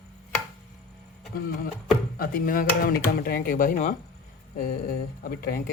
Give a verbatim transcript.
අතින් මේවා කරාම නිකම්ම ට්‍රෑන්ක් එක බහිනවා. අපි ට්‍රෑන්ක්